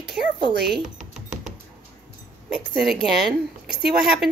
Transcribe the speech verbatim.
Carefully mix it again. See what happens?